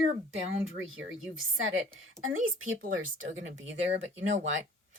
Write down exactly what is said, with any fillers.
your boundary here. You've set it, and these people are still going to be there, but you know what?